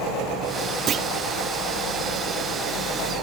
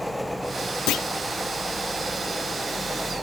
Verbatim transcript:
(no speech)